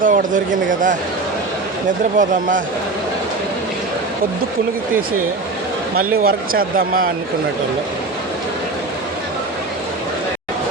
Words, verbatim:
ఒకటి దొరికింది కదా, నిద్రపోదామా, పొద్దు పులుగు తీసి మళ్ళీ వర్క్ చేద్దామా అనుకునేటోళ్ళు.